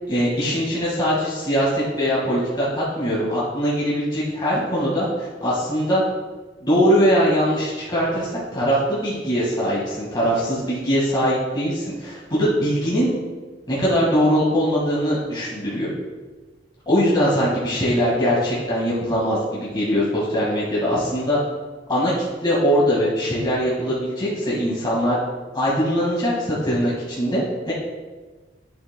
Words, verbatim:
Eee, işin içine sadece siyaset veya politika katmıyorum. Aklına gelebilecek her konuda aslında doğru veya yanlışı çıkartırsak taraflı bilgiye sahipsin, tarafsız bilgiye sahip değilsin. Bu da bilginin ne kadar doğru olup olmadığını düşündürüyor. O yüzden sanki bir şeyler gerçekten yapılamaz gibi geliyor sosyal medyada. Aslında ana kitle orada ve bir şeyler yapılabilecekse, insanlar aydınlanacaksa tırnak içinde hep